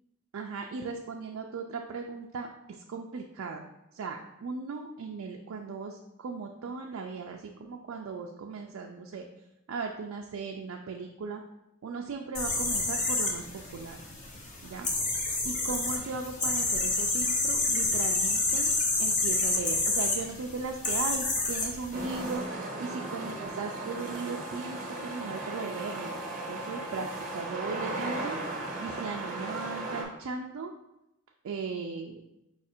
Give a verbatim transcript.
Ajá, y respondiendo a tu otra pregunta, es complicado. O sea, uno en el, cuando vos, como todo en la vida, así como cuando vos comenzás, no sé, a verte una serie, una película, uno siempre va a comenzar por lo más popular, ¿ya? ¿Y cómo yo hago para hacer ese filtro? Literalmente empiezo a leer. O sea, yo no soy de las que, ay, tienes un libro y si comenzaste el libro tienes que terminarte de leerlo. Yo soy práctica, lo voy leyendo y si a mí me va enganchando, eh,